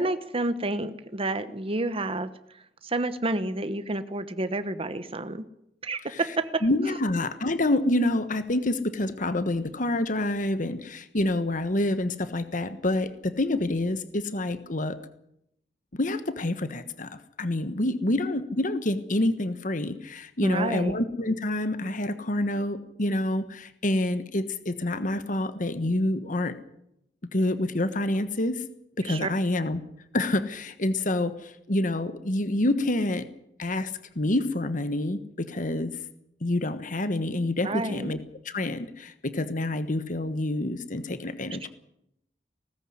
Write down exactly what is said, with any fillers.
makes them think that you have so much money that you can afford to give everybody some. Yeah, I don't you know, I think it's because probably the car I drive and, you know, where I live and stuff like that, but the thing of it is, it's like, look, we have to pay for that stuff. I mean, we we don't we don't get anything free. You know, at Right. one point in time, I had a car note, you know, and it's it's not my fault that you aren't good with your finances because Sure. I am. And so, you know, you you can't ask me for money because you don't have any, and you definitely can't Right. make it a trend because now I do feel used and taken advantage of.